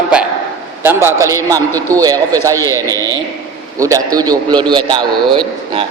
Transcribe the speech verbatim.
sampai tambah kali imam tu tua apa saya ni udah tujuh puluh dua tahun. Ha,